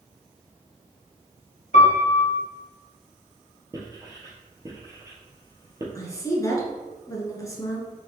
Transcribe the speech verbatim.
I see that with another smile.